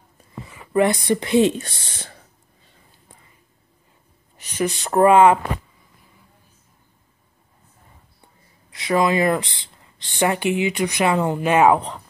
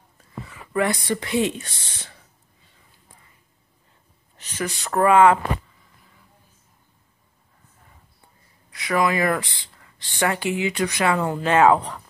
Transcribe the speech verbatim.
recipes. Subscribe. Show your second YouTube channel now.